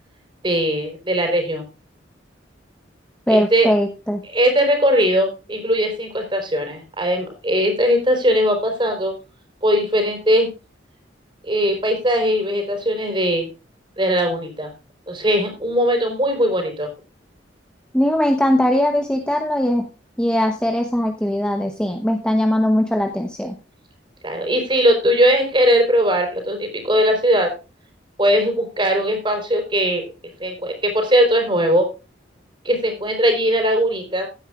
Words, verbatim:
eh, de la región. Perfecto. Este, este recorrido incluye cinco estaciones. Además, estas estaciones van pasando por diferentes eh, paisajes y vegetaciones de, de la lagunita. Entonces, un momento muy, muy bonito. Digo, me encantaría visitarlo y, y hacer esas actividades. Sí, me están llamando mucho la atención. Claro, y si lo tuyo es querer probar platos típicos de la ciudad, puedes buscar un espacio que, que, se, que por cierto es nuevo, que se encuentra allí en la lagunita,